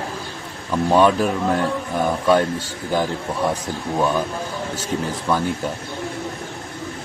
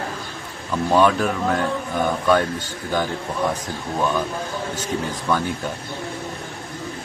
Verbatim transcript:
मॉडर में कायम इस इदारे को हासिल हुआ इसकी मेज़बानी का।